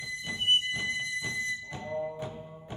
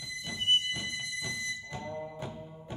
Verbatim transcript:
(no speech)